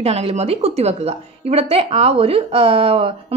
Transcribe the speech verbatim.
ാണെങ്കിൽ മതി കുത്തിവെക്കുക. ഇവിടുത്തെ ആ ഒരു